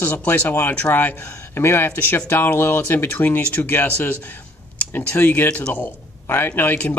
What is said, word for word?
This is a place I want to try, and maybe I have to shift down a little. It's in between these two guesses until you get it to the hole. All right, now you can